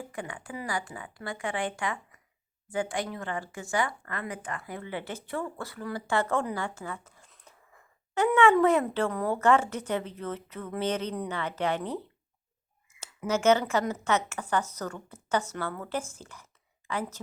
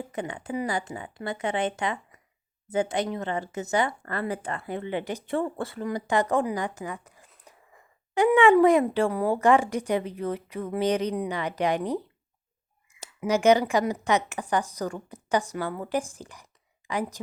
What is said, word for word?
ልክ ናት፣ እናት ናት። መከራይታ ዘጠኝ ወር አርግዛ አምጣ የወለደችው ቁስሉ የምታውቀው እናት ናት። እና አልሙሄም ደግሞ ጋርድ ተብዮቹ ሜሪና ዳኒ ነገርን ከምታቀሳስሩ ብታስማሙ ደስ ይላል። አንቺ